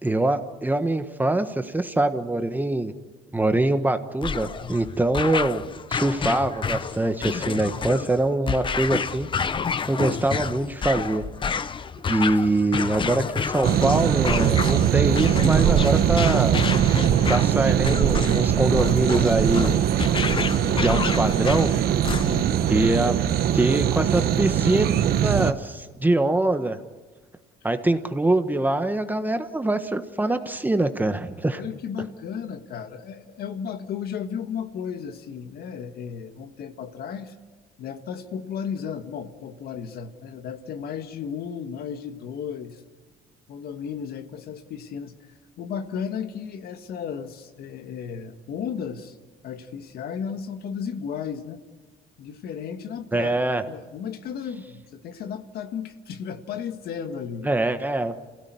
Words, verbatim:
Eu, a, eu, a minha infância, você sabe, eu morei em, morei em Ubatuba, então eu surfava bastante, assim, na infância, era uma coisa, assim, que eu gostava muito de fazer. E agora aqui em São Paulo, é, não tem isso, mas agora tá, tá saindo uns condomínios aí de alto padrão, e, a, e com essas piscinas de onda. Aí tem clube lá e a galera vai surfar na piscina, cara. Olha que bacana, cara. É, é uma- eu já vi alguma coisa assim, né? É, um tempo atrás, deve estar se popularizando. Bom, popularizando, né? Deve ter mais de um, mais de dois condomínios aí com essas piscinas. O bacana é que essas é, é, ondas artificiais, elas são todas iguais, né? Diferente na praia. É, Uma de cada. Você tem que se adaptar com o que estiver aparecendo ali. é, é.